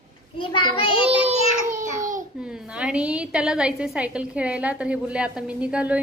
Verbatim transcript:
आणि त्याला जायचंय सायकल खेळायला, तर हे बोलले आता मी निघालोय.